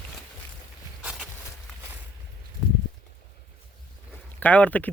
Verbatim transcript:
काय वाटतं किती